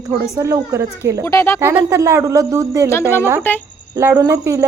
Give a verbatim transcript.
थोडंसं लवकरच केलं. त्यानंतर लाडूला दूध दिलं, त्याला लाडूने पिलं.